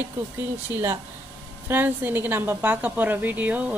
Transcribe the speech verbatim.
Cooking Sheila. Friends, இன்னைக்கு நம்ம பார்க்க போற வீடியோ